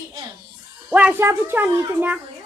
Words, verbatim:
我要先不抢你的呢。